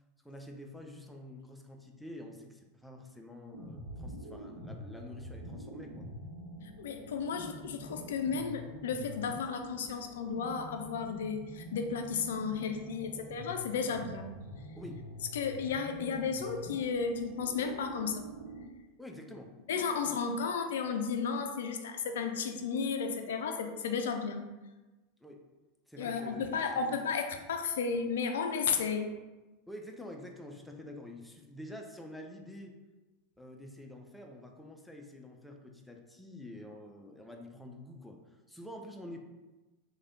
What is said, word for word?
Parce qu'on achète des fois juste en grosse quantité et on sait que c'est pas forcément euh, trans... enfin, la, la nourriture elle est transformée, quoi. Oui, pour moi, je, je trouve que même le fait d'avoir la conscience qu'on doit avoir des, des plats qui sont healthy, et cetera, c'est déjà bien. Oui. Parce qu'il y a, y a des gens qui ne pensent même pas comme ça. Oui, exactement. Déjà, on se rend compte et on dit non, c'est juste c'est un cheat meal, et cetera. C'est déjà bien. Oui. C'est vrai. Euh, que... On ne peut pas, on peut pas être parfait, mais on essaie. Oui, exactement, exactement. Je suis tout à fait d'accord. Déjà, si on a l'idée euh, d'essayer d'en faire, on va commencer à essayer d'en faire petit à petit et, euh, et on va y prendre goût, quoi. Souvent, en plus, on est